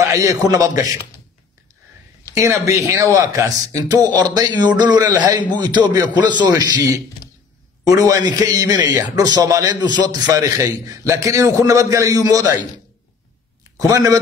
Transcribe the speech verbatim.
ayay ku nabad gashay ina biixina waa kaas intuu orday iyo dhul wala lahayn buu Itoobiya kula soo heshiiyay uri waan ka iibinaya dhul Soomaaliyeed uu soo tafaariikhay laakiin inuu ku nabad galay uu mooday kuma nabad